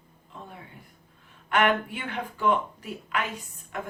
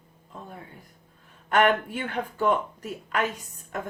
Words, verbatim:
Oh, there it is. Um, you have got the Ace of